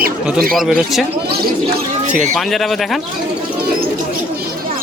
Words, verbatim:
নতুন পর বেরোচ্ছে। ঠিক আছে, পাঞ্জাটা আবার দেখান।